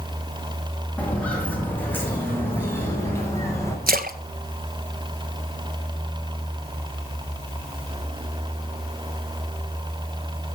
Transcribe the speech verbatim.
(no speech)